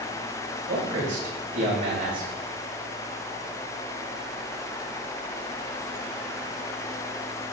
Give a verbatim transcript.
What priest? The young man asked.